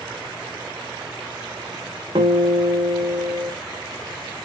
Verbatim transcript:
(no speech)